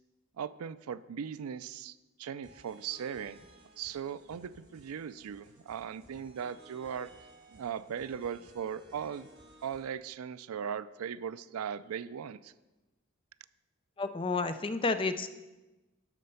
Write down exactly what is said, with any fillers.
open for business twenty-four seven. So all the people use you uh, and think that you are uh, available for all all actions or all favors that they want. Oh, I think that it's